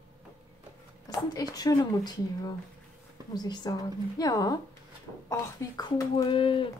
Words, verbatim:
Das sind echt schöne Motive, muss ich sagen. Ja. Ach, wie cool.